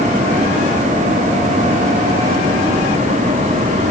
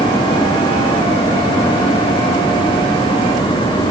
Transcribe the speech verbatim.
(no speech)